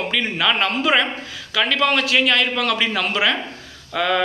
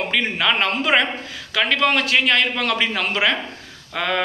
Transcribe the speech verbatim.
அப்படின்னு நான் நம்புகிறேன். கண்டிப்பாக அவங்க சேஞ்ச் ஆகிருப்பாங்க அப்படின்னு நம்புகிறேன்.